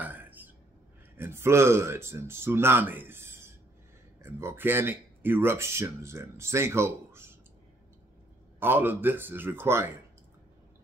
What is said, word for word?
and floods and tsunamis and volcanic eruptions and sinkholes. All of this is required